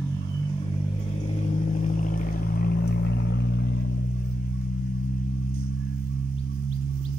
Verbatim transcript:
(no speech)